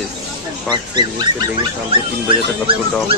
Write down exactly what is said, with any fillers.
पाँच से बजे से लेके शाम के तीन बजे तक अप टू डाउन